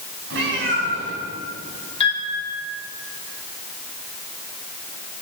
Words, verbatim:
(no speech)